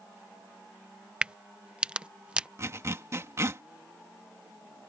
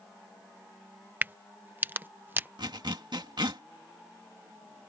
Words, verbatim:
(no speech)